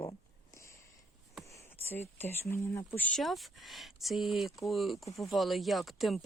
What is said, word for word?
Цей теж мені напущав. Цей купувала як темп